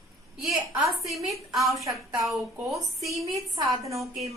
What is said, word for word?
ये असीमित आवश्यकताओं को सीमित साधनों के